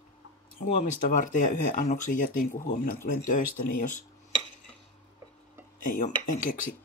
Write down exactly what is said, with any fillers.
huomista varten ja yhden annoksen jätin, kun huomenna tulen töistä, niin jos ei ole, en keksi